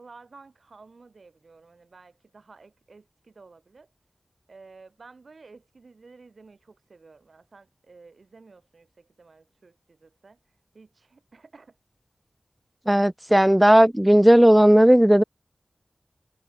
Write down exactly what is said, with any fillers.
Lardan kalma diyebiliyorum. Hani belki daha ek, eski de olabilir. Ee, ben böyle eski dizileri izlemeyi çok seviyorum. Yani sen e, izlemiyorsun yüksek ihtimalle Türk dizisi. Hiç. Evet yani daha güncel olanları izledim.